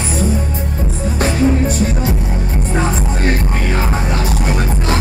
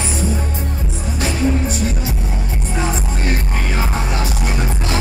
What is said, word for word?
(no speech)